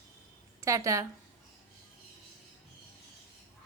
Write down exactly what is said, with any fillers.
Tata.